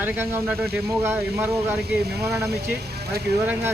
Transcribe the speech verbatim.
స్థానికంగా ఉన్నటువంటి MO MRO గారికి మెమోరాండం ఇచ్చి వారికి వివరంగా